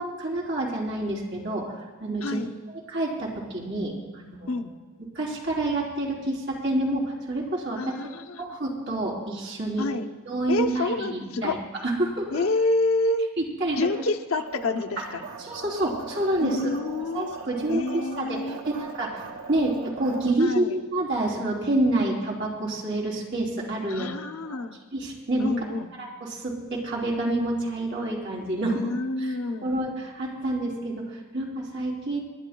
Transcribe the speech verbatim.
神奈川じゃないんですけど、あの、地元はい。に帰った時に、あの、うん。昔からやってる喫茶店でも、それこそ私のあ祖父と一緒あ、はにい。病院え、そうなんで帰りに行っすか？たりとか、ええ、行ったりと純か喫茶って感じですか？そうそうそう、そうなんです。まさしく純喫茶で、で、なんか、ね、こうギリギリはい。まだその店内タバコ吸えるスペースあるような、ああ、厳しね、向かいかうんうん。らこう吸って壁紙も茶色い感じのうーとこん。ろあったんですけど、なんか最近